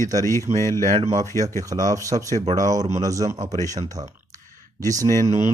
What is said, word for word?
की तारीख में लैंड माफिया के खिलाफ सबसे बड़ा और मुनज़्ज़म ऑपरेशन था, जिसने नून